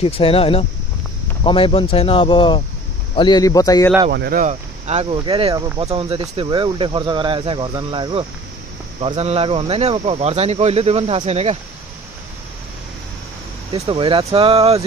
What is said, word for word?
ठिक छैन हैन कमाइ पनि छैन अब अलिअलि बचाइएला भनेर आएको के अरे अब बचाउन चाहिँ त्यस्तै भयो उल्टै खर्च गराएर चाहिँ घर जान लागेको घर जान लागेको भन्दा नि अब घर जाने कहिले त्यो पनि थाहा छैन क्या त्यस्तो भइरहेछ।